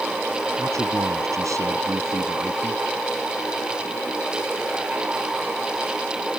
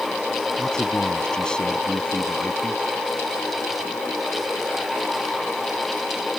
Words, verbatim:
What the door? He said, briefly to Ricky.